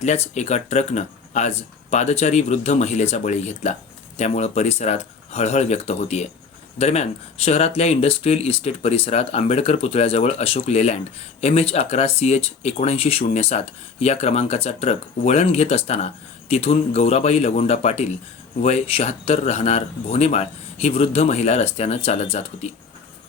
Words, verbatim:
इथल्याच एका ट्रकनं आज पादचारी वृद्ध महिलेचा बळी घेतला, त्यामुळे परिसरात हळहळ व्यक्त होतीये। दरम्यान शहरातल्या इंडस्ट्रियल इस्टेट परिसरात आंबेडकर पुतळ्याजवळ अशोक लेलँड एम एच अकरा सी एच एकोणऐंशी शून्य सात या क्रमांकाचा ट्रक वळण घेत असताना तिथून गौराबाई लगोंडा पाटील वय शहात्तर राहणार भोनेमाळ ही वृद्ध महिला रस्त्यानं चालत जात होती।